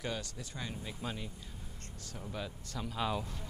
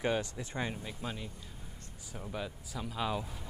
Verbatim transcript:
because they're trying to make money. So, but somehow